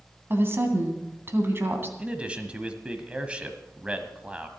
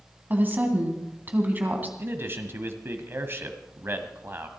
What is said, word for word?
Of a sudden, Toby dropped. In addition to his big airship, Red Cloud.